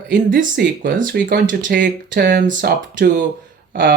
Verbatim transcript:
In this sequence, we're going to take terms up to uh,